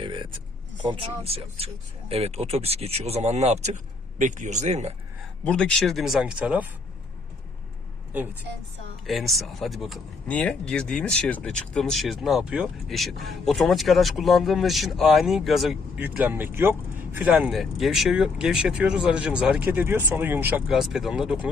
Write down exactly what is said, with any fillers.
Evet. Kontrolümüzü yaptık. Evet, otobüs geçiyor. O zaman ne yaptık? Bekliyoruz değil mi? Buradaki şeridimiz hangi taraf? Evet. En sağ. En sağ. Hadi bakalım. Niye? Girdiğimiz şeritle çıktığımız şerit ne yapıyor? Eşit. Otomatik araç kullandığımız için ani gaza yüklenmek yok. Frenle gevşetiyoruz, aracımızı hareket ediyor. Sonra yumuşak gaz pedalına dokunuyoruz.